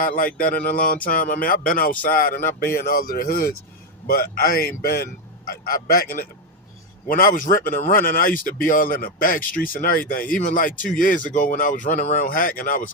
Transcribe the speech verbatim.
like that in a long time. I mean, I've been outside and I've been in all of the hoods, but I ain't been, I, I back in it. When I was ripping and running, I used to be all in the back streets and everything. Even like two years ago when I was running around hacking, I was